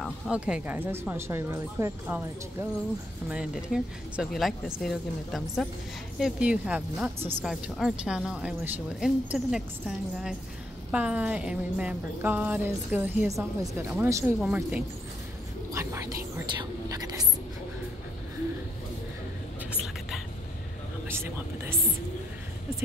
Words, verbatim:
Okay guys, I just want to show you really quick. I'll let you go. I'm gonna end it here. So if you like this video, give me a thumbs up. If you have not subscribed to our channel, I wish you would. Until the next time guys, bye. And remember, God is good. He is always good. I want to show you one more thing. One more thing or two. Look at this. Just look at that. How much they want for this?